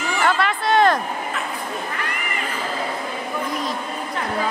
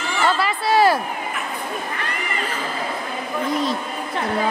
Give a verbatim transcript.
Ờ ba sư.